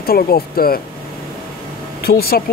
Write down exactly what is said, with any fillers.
Catalog of the tool supply.